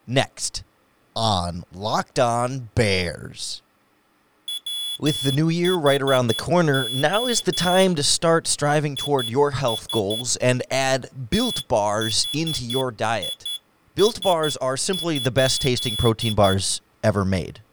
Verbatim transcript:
Next on Locked On Bears. With the new year right around the corner, now is the time to start striving toward your health goals and add Built Bars into your diet. Built Bars are simply the best tasting protein bars ever made.